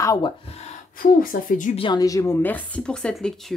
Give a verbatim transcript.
Ah ouais. Fou, ça fait du bien les Gémeaux. Merci pour cette lecture.